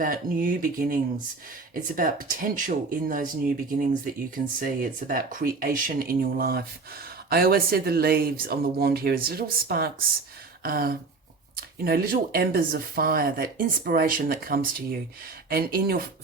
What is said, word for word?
about new beginnings. It's about potential in those new beginnings that you can see. It's about creation in your life. I always say the leaves on the wand here is little sparks, uh, you know, little embers of fire, that inspiration that comes to you. And in your